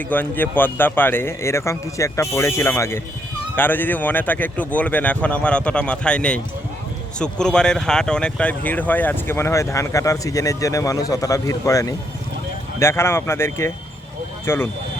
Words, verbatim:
গঞ্জে পদ্মা পাড়ে এরকম কিছু একটা পড়েছিলাম আগে, কারো যদি মনে থাকে একটু বলবেন, এখন আমার অতটা মাথায় নেই। শুক্রবারের হাট অনেকটাই ভিড় হয়, আজকে মনে হয় ধান কাটার সিজনের জন্য মানুষ অতটা ভিড় করেনি। দেখালাম আপনাদেরকে, চলুন।